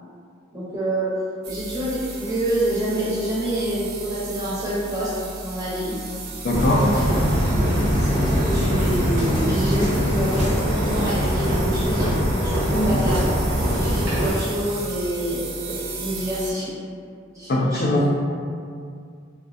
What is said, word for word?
Donc, heu, j'ai toujours été curieuse, j'ai jamais j'ai jamais voulu rester dans un seul poste dans ma vie. D'accord. C'est pour ça que je suis j'ai toujours été je trouve la plein de choses et et diversifier différentes choses. Absolument.